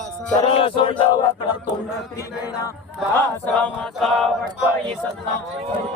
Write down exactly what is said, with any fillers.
सरळ सोंड वाकडा तोंड ती नैना रामाचा वटपाई सन्ना